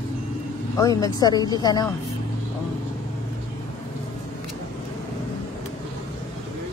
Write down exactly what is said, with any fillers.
Oy, magsarili ka na.